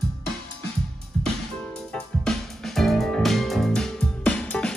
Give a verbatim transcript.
(no speech)